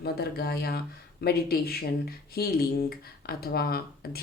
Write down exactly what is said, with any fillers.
ಮದರ್ಗಾಯ, meditation, healing ಅಥವಾ